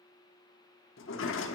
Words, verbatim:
(no speech)